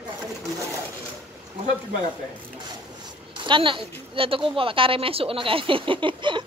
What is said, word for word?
Masa di mana teh? Kan itu ku kare mesuk na kay.